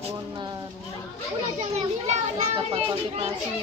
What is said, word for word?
Una kapal pakai pasir.